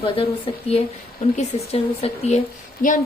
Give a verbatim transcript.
mother हो सकती है, उनकी सिस्टर हो सकती है, या